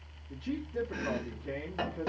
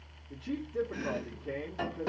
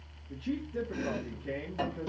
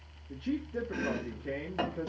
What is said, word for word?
The chief difficulty came because